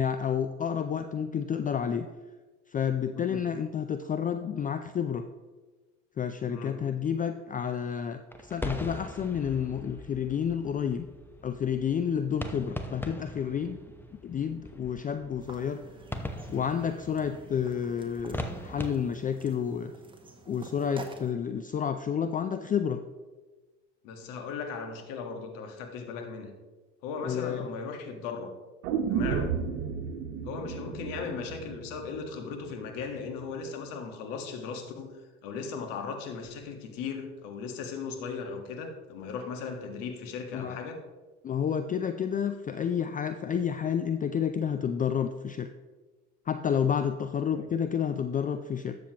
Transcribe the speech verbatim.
يعني او اقرب وقت ممكن تقدر عليه. فبالتالي ان انت هتتخرج معاك خبرة، فالشركات مم. هتجيبك على احسن، هتبقى احسن من الم- الخريجين القريب او الخريجين اللي بدون خبرة. فهتبقى خريج جديد وشاب وصغير، وعندك سرعة آه، حل المشاكل و- وسرعة السرعة في شغلك، وعندك خبرة. بس هقول لك على مشكله برضه انت ما خدتش بالك منها. هو هي مثلا لما يروح يتدرب، تمام، هو مش ممكن يعمل مشاكل بسبب قلة خبرته في المجال، لأن هو لسه مثلا ما خلصش دراسته، أو لسه ما تعرضش لمشاكل كتير، أو لسه سنه صغير أو كده. لما يروح مثلا تدريب في شركة أو ما حاجة. ما هو كده كده في أي حال، في أي حال أنت كده كده هتتدرب في شركة. حتى لو بعد التخرج كده كده هتتدرب في شركة.